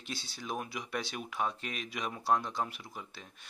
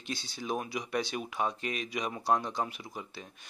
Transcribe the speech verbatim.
किसी से लोन जो है पैसे उठा के जो है मकान का काम शुरू करते हैं।